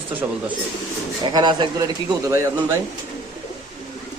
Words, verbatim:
সবল দর্শক এখানে আছে একদম। এটা কি কবুতর ভাই আদনান ভাই?